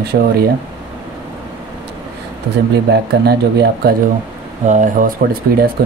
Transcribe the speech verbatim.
Show हो रही है। तो सिंपली बैक करना है, जो भी आपका जो हॉटस्पॉट स्पीड है उसको